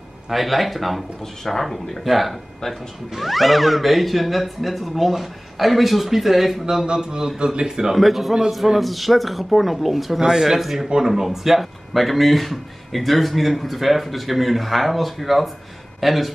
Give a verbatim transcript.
Hij lijkt er namelijk op als hij zijn haar blondeert. Ja. Dat lijkt ons goed idee. Maar dan wordt een beetje net, net wat blonde. Eigenlijk een beetje zoals Pieter heeft, maar dan, dat, dat, dat ligt er dan. Een beetje van het, van het sletterige pornoblond wat dat hij heeft. Het sletterige pornoblond, ja. Maar ik heb nu, ik durf het niet helemaal goed te verven, dus ik heb nu een haarmasker gehad. En een